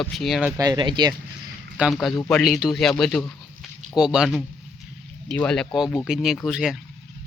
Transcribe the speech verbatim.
શિયાળા કાંઈ રાજ્ય કામકાજ ઉપર લીધું છે. આ બધું કોબાનું દિવાલે કોબ ઉકી નાખ્યું છે.